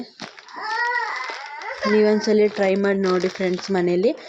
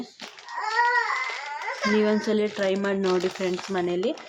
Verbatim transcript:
ನೀವೊಂದ್ಸಲ try ಮಾಡಿ ನೋಡಿ friends ಮನೇಲಿ.